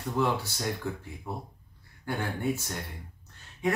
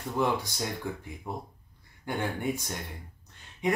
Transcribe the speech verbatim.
the world to save good people. They don't need saving.